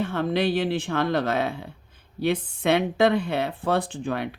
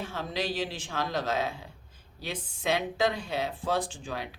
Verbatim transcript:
हमने ये निशान लगाया है, ये सेंटर है फर्स्ट जॉइंट